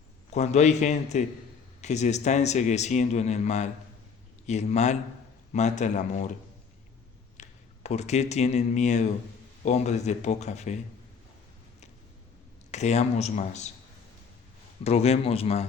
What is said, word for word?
Cuando hay gente que se está encegueciendo en el mal, y el mal mata el amor. ¿Por qué tienen miedo hombres de poca fe? Creamos más, roguemos más.